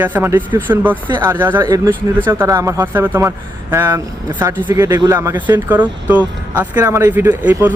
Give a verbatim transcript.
আছে আমার ডিসক্রিপশন বক্সে। আর যারা যারা এডমিশন নিতে চাও তারা আমার হোয়াটসঅ্যাপে তোমার সার্টিফিকেট এগুলো আমাকে সেন্ড করো। তো আজকের আমার এই ভিডিও এই পর্যন্ত।